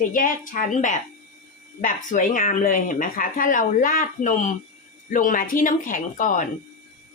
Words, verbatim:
จะแยกชั้นแบบแบบสวยงามเลยเห็นไหมคะถ้าเราราดนมลงมาที่น้ำแข็งก่อน